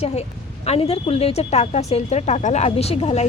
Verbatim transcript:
आहे. आणि जर कुलदेवीचा टाक असेल तर टाकाला अभिषेक घालायचा